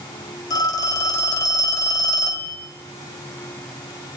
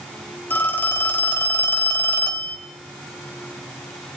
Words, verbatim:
(no speech)